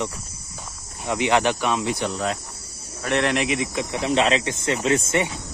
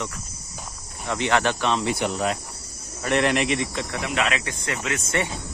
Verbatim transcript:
अभी आधा काम भी चल रहा है, खड़े रहने की दिक्कत खत्म, डायरेक्ट इससे ब्रिज से